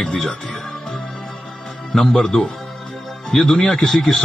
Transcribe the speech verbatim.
दी जाती है। नंबर दो, ये दुनिया किसी की